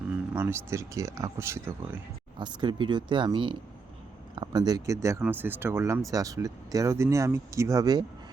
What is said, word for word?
মানুষদেরকে আকর্ষিত করে। আজকের ভিডিওতে আমি আপনাদেরকে দেখানোর চেষ্টা করলাম যে আসলে তেরো দিনে আমি কিভাবে